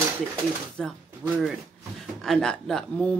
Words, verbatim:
the exact word. And at that moment,